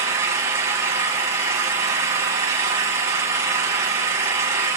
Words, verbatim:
(no speech)